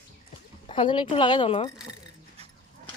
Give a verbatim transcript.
হাঁজলে একটু লাগাই দাও না।